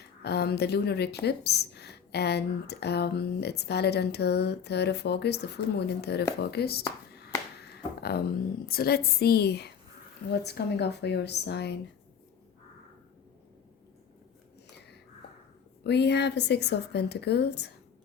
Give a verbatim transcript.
um, the lunar eclipse, and um, it's valid until third of August, the full moon in third of August. Um, so let's see what's coming up for your sign. We have a Six of Pentacles,